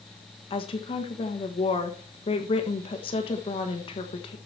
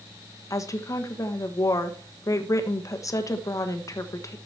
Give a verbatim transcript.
As to contraband of war, Great Britain put such a broad interpretation